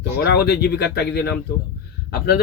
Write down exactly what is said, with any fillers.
তো ওরা ওদের জীবিকার তাগিদে নামতো। আপনাদের